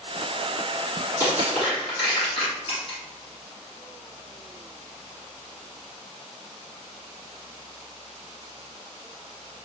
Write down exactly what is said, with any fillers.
(no speech)